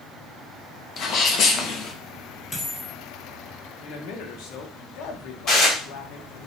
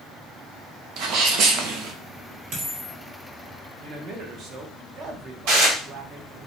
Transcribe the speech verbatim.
In a minute or so, everybody was laughing.